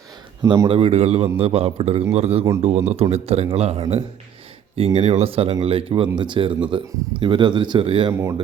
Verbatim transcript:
നമ്മുടെ വീടുകളിൽ വന്ന് പാവപ്പെട്ടവർക്കെന്ന് പറഞ്ഞത് കൊണ്ടുപോകുന്ന തുണിത്തരങ്ങളാണ് ഇങ്ങനെയുള്ള സ്ഥലങ്ങളിലേക്ക് വന്ന് ചേരുന്നത്. ഇവരതിൽ ചെറിയ എമൗണ്ടിന്